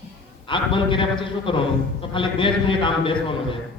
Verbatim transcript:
આગમન કર્યા પછી શું કરવાનું? તો ખાલી બેઝ નહીં, કામ બેસવાનું છે.